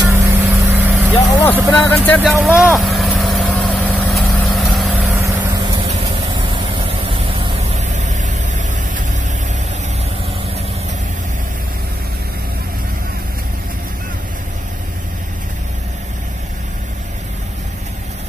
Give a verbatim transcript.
Ya Allah, sebenarnya kencet ya Allah.